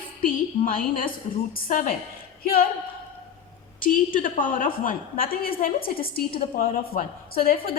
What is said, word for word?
t minus root seven. Here t to the power of one. Nothing is there means it is t to the power of one. So therefore